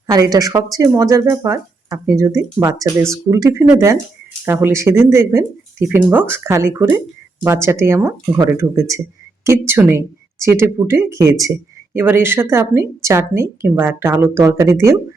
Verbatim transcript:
আর এটা সবচেয়ে মজার ব্যাপার, আপনি যদি বাচ্চাদের স্কুল টিফিনে দেন তাহলে সেদিন দেখবেন টিফিন বক্স খালি করে বাচ্চাটি আমার ঘরে ঢুকেছে, কিচ্ছু নেই, চেটে পুটে খেয়েছে। এবার এর সাথে আপনি চাটনি কিংবা একটা আলুর তরকারি দিয়েও